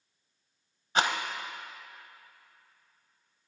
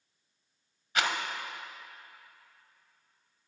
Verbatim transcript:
(no speech)